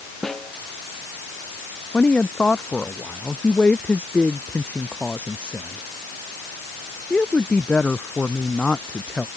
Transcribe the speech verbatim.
When he had thought for a while, he waved his big pinching claws and said, "It would be better for me not to tell